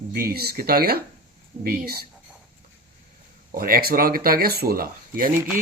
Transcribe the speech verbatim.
बीस, कितना आ गया बीस, और x बराबर कितना आ गया सोलह, यानी कि